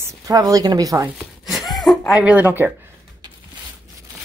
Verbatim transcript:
It's probably going to be fine. I really don't care.